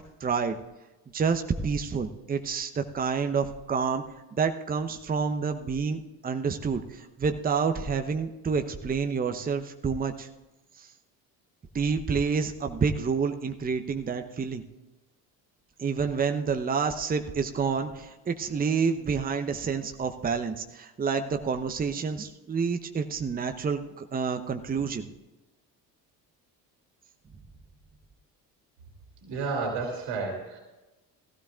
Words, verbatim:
tried. Just peaceful. It's the kind of calm that comes from the being understood without having to explain yourself too much. Tea plays a big role in creating that feeling. Even when the last sip is gone, it's leave behind a sense of balance, like the conversations reach its natural uh, conclusion. Yeah, that's right.